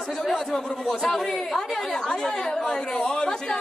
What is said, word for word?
세정이 한테만 물어보고. 자, 우리 아니 아니 아니 아니.